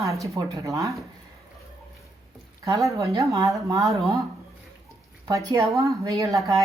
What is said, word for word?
அரைச்சி போட்டிருக்கலாம். கலர் கொஞ்சம் மா மாறும். பச்சையாகவும் வெயிலில் காய